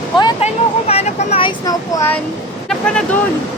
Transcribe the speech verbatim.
O, tayo mo kung paano pa maayos na upuan. Hanap ka na dun.